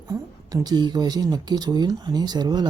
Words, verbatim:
तुमची ही के वाय सी नक्कीच होईल आणि सर्व